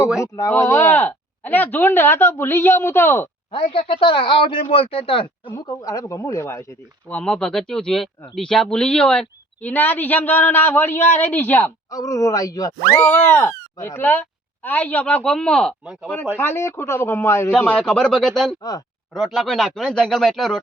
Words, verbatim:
ભૂત ના હોય અલે ઝુંડ આ તો ભૂલી ગયો હું તો હા કે કતર આવો ને બોલતે તન હું કહું અરે ગમુ લેવા આવ્યો છે તે ઓમાં ભગત કેવું છે દિશા ભૂલી ગયો હોય ઈના દિશામાં જવાનો ના વળ્યો અરે દિશામાં અવરું રો આવી ગયો એટલે આઈ ગયો આપણા ગમમાં મને ખબર ખાલી ખોટો ગમમાં આવ્યો છે મને ખબર ભગતન રોટલા કોઈ નાખ્યો ને જંગલમાં એટલે રોટ